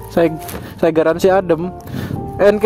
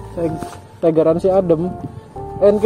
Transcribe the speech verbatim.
saya saya garansi adem. And